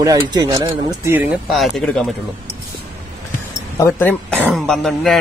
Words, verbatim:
കൂടെ അഴിച്ചു കഴിഞ്ഞാൽ നമുക്ക് സ്റ്റീറിംഗ് താഴത്തേക്ക് എടുക്കാൻ പറ്റുള്ളൂ. അപ്പൊ ഇത്രയും പന്ത്രണ്ട്